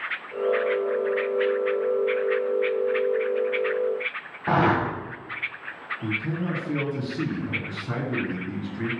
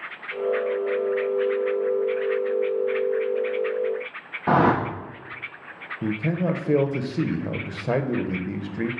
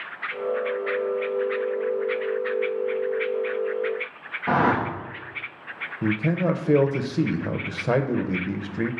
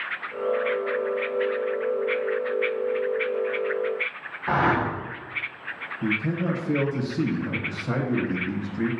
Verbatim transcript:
You cannot fail to see how decidedly these dreams